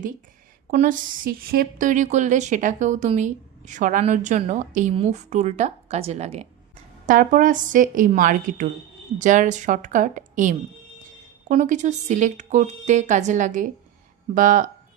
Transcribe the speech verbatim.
দিক। কোনো শেপ তৈরি করলে সেটাকেও তুমি সরানোর জন্য এই মুভ টুলটা কাজে লাগে। তারপর আসছে এই মার্কি টুল, যার শর্টকাট এম। কোনো কিছু সিলেক্ট করতে কাজে লাগে বা